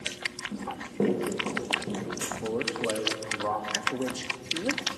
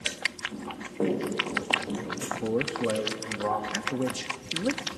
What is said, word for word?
Forward, float, rock, after which lift